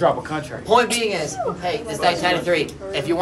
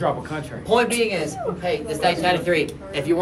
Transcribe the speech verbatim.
Drop a contract. Point being is, hey, this Daytona three, if you want